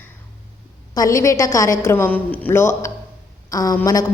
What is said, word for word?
పల్లివేట కార్యక్రమంలో మనకు